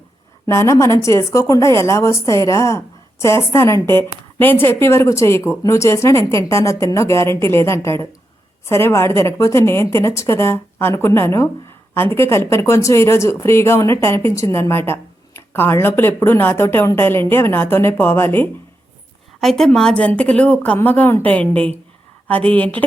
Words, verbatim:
నాన్న, మనం చేసుకోకుండా ఎలా వస్తాయిరా? చేస్తానంటే నేను చెప్పే వరకు చెయ్యకు. నువ్వు చేసినా నేను తింటానో తిన్నో గ్యారంటీ లేదంటాడు. సరే, వాడు తినకపోతే నేను తినొచ్చు కదా అనుకున్నాను. అందుకే కలిపాను. కొంచెం ఈరోజు ఫ్రీగా ఉన్నట్టు అనిపించింది అనమాట. కాళ్ళ నొప్పులు ఎప్పుడూ నాతోటే ఉంటాయిలేండి, అవి నాతోనే పోవాలి. అయితే మా జంతికలు కమ్మగా ఉంటాయండి. అది ఏంటంటే